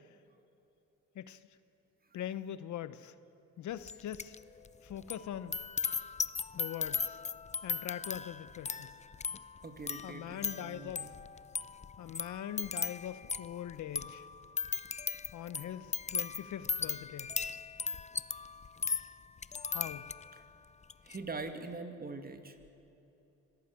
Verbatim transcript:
It's playing with words. Just just focus on the words and try to answer the question. Okay, A repeat. man dies of a man dies of old age on his twenty-fifth birthday. How? He died in an old age.